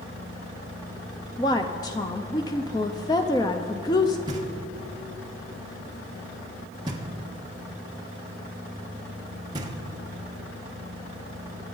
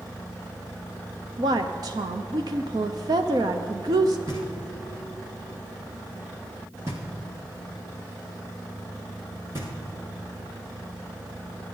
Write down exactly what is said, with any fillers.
Why, Tom, we can pull a feather out of a goose.